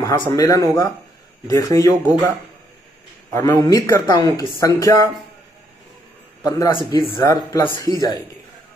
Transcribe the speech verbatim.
महासम्मेलन होगा, देखने योग्य होगा। और मैं उम्मीद करता हूं कि संख्या पंद्रह से बीस हजार प्लस ही जाएगी।